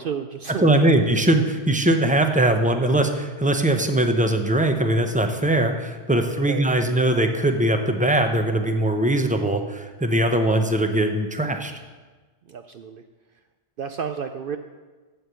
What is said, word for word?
to, to That's what I mean. You shouldn't you shouldn't have to have one unless unless you have somebody that doesn't drink. I mean, that's not fair. But if three guys know they could be up to bat, they're going to be more reasonable than the other ones that are getting trashed. Absolutely. That sounds like a real